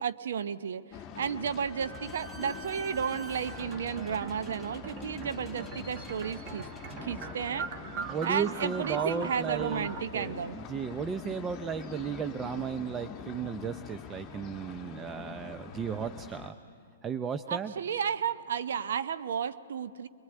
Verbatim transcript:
अच्छी होनी चाहिए। एंड ज़बरदस्ती का that's why I don't like Indian dramas and all, क्योंकि ये ज़बरदस्ती का स्टोरीज खींचते हैं। What do you say about has like, a romantic angle. Ji, what do you say about like the legal drama in like criminal justice, like in uh, Jio Hotstar? Have you watched that? Actually, I have. Uh, yeah, I have watched two, three.